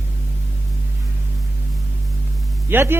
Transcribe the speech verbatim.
Jadi